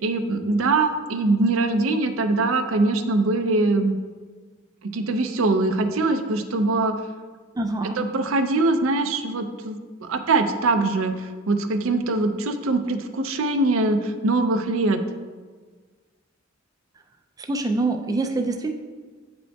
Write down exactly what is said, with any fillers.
И, м, да, и дни рождения тогда, конечно, были какие-то веселые. Хотелось бы, чтобы это Ага. проходило, знаешь, вот в опять так же, вот с каким-то вот чувством предвкушения новых лет. Слушай, ну, если действи